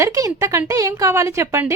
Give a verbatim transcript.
అందరికి ఇంతకంటే ఏం కావాలి చెప్పండి.